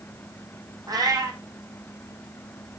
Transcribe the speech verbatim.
(no speech)